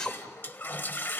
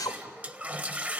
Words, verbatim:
(no speech)